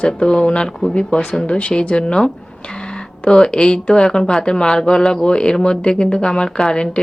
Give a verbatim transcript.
তো ওনার খুবই পছন্দ, সেই জন্য। তো এই তো এখন ভাতের মাড় গলাবো। এর মধ্যে কিন্তু আমার কারেন্টের